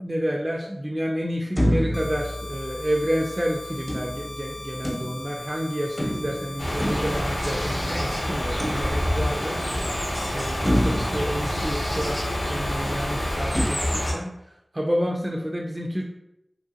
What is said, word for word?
ne derler, dünyanın en iyi filmleri kadar e, evrensel filmler ge- ge- genelde onlar. Hangi yaşta izlersen izle, ne zaman izlersen izle, eski bir filmler hep vardır. E, işte o eski Fırat, dünyanın tavsiye ettiysen. Hababam sınıfı da bizim Türk